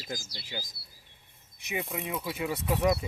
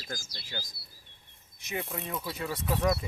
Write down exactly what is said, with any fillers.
теж буде час. Що я про нього хочу розказати?